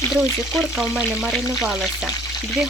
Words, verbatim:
Друзі, курка у мене маринувалася дві